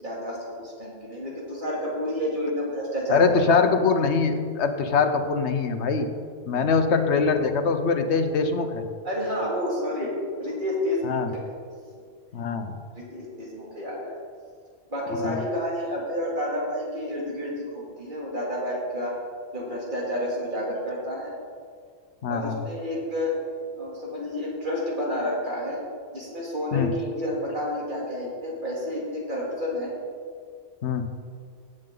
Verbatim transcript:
अरे तुषार कपूर नहीं है, अरे तुषार कपूर नहीं है भाई, मैंने उसका ट्रेलर देखा था, उसमें रितेश देशमुख है। अरे हाँ वो सॉरी रितेश देशमुख हाँ हाँ रितेश देशमुख है यार। बाकी सारी कहानी अभय और दादा भाई के इर्द गिर्द घूमती है। वो दादा भाई का जो भ्रष्टाचार है उसे उजागर करता है और उसने एक समझ लीजिए एक ट्रस्ट बना रखा है जिसमें सोने की पता नहीं क्या क्या इतने पैसे इतने करप्शन है